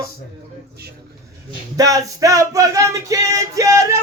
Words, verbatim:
دست په غم کې تیر